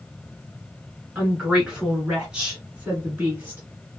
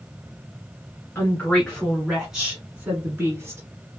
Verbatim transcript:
"Ungrateful wretch," said the beast.